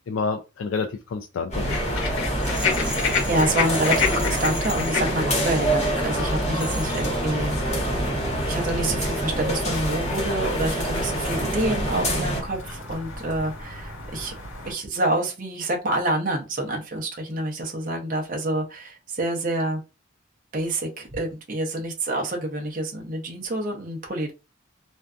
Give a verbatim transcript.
immer ein relativ konstanter. Ja, es war 'n relativ konstanter und ich sage mal also, ich habe mich jetzt nicht irgendwie ich hatte nicht so viel Verständnis von Mode oder ich hatte nicht so viel Ideen auch in meinem Kopf und, äh, ich ich sah aus wie, ich sage mal, alle anderen, so in Anführungsstrichen, ne, wenn ich das so sagen darf. Also, sehr, sehr basic irgendwie, also, nichts Außergewöhnliches, 'ne Jeanshose und 'n Pulli.